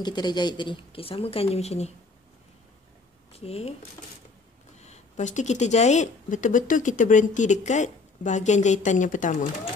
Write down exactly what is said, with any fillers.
kita dah jahit tadi. Okey, samakan je macam ni. Okey. Lepas tu kita jahit, betul-betul kita berhenti dekat bahagian jahitan yang pertama.